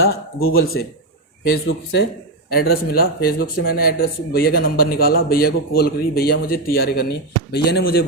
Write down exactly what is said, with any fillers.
Google से, Facebook से address मिला, फेसबुक से मैंने एड्रेस भैया का नंबर निकाला, भैया को कॉल करी, भैया मुझे तैयारी करनी है, भैया ने मुझे